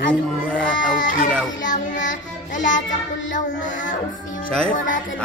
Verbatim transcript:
أحدهما أو كلاهما فلا تقل لهما أف ولا